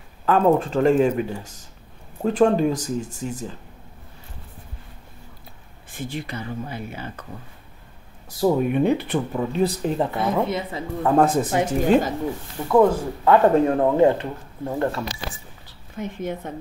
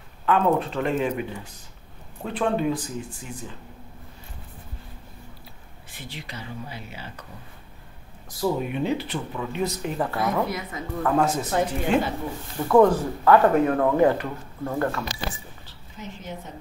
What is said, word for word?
ama ututolee evidence. Which one do you see it's easier? Siju Karum Aliako. So you need to produce either Karo ama C C T V because hata venye unaongea tu unaongea kama suspect. Five years ago.